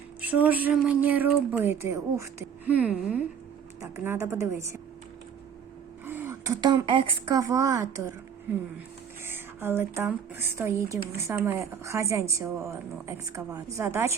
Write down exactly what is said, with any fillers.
Що ж мені робити? Ух ти. Хм. Так, треба подивитися. То там екскаватор. Хм. Але там стоїть саме хазяїн цього, ну, екскаватора. Задача